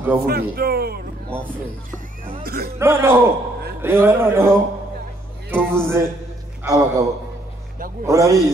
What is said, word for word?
mon frère noneho reba noneho tuvuze abagabo urabizi